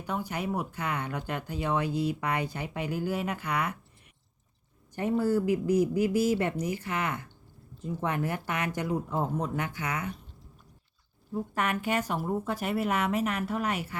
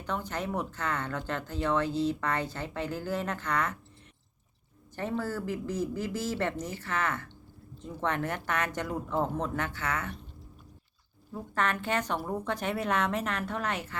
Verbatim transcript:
ต้องใช้หมดค่ะเราจะทยอยยีไปใช้ไปเรื่อยๆนะคะใช้มือบีบบีบบีบีแบบนี้ค่ะจนกว่าเนื้อตาลจะหลุดออกหมดนะคะลูกตาลแค่สองลูกก็ใช้เวลาไม่นานเท่าไหร่ค่ะ